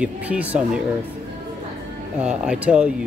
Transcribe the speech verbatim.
Give peace on the earth. Uh, I tell you,